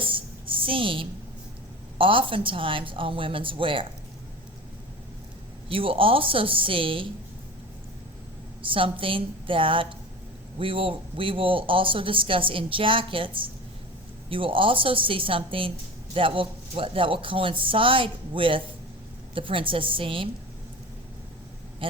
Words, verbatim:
seam oftentimes on women's wear. You will also see something that we will we will also discuss in jackets. You will also see something that will that will coincide with the princess seam, and